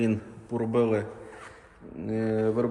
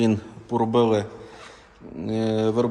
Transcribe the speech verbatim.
Він поробили виробництво.